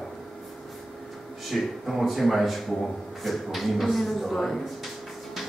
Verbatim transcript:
Și înmulțim aici cu, cred, cu minus doi.